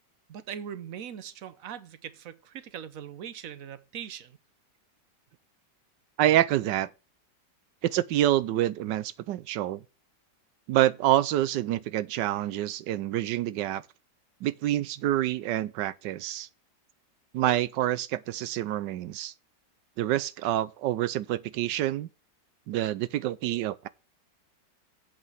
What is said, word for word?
But I remain a strong advocate for critical evaluation and adaptation. I echo that. It's a field with immense potential, but also significant challenges in bridging the gap between theory and practice. My core skepticism remains the risk of oversimplification, the difficulty of